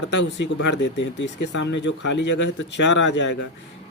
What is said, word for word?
उसी को भर देते हैं। तो इसके सामने जो खाली जगह है तो चार आ जाएगा,